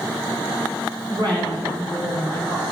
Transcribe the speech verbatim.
Brand.